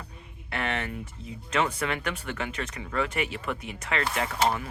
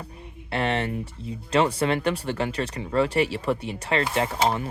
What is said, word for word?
and you don't cement them so the gun turrets can rotate. You put the entire deck on